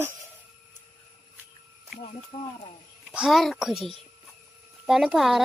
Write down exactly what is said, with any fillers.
പാറ ഇതാണ് പാറ.